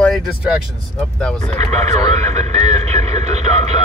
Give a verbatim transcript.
Any distractions? Oh, that was it. About to go into the ditch and hit the stop sign.